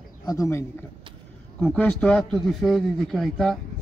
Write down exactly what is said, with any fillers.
a domenica. Con questo atto di fede e di carità